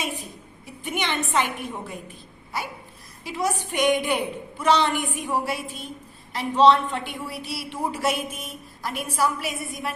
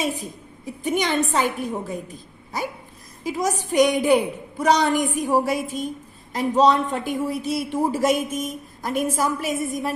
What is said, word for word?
थी, इतनी अनसाइटली हो गई थी, राइट। इट वॉज फेडेड, पुरानी सी हो गई थी, एंड वॉर्न, फटी हुई थी, टूट गई थी, and in some places even